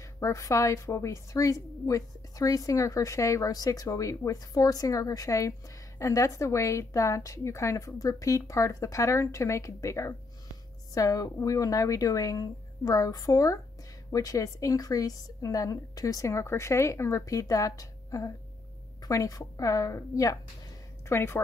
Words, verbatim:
row five will be three with three single crochet, row six will be with four single crochet, and that's the way that you kind of repeat part of the pattern to make it bigger. So we will now be doing row four, which is increase and then two single crochet, and repeat that uh, twenty-four uh, yeah twenty-four